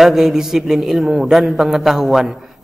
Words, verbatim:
sebagai disiplin ilmu dan pengetahuan